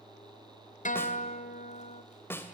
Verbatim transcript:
(no speech)